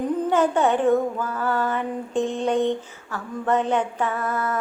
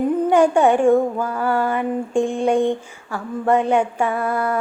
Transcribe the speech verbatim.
என்ன தருவான் தில்லை அம்பலத்தான்.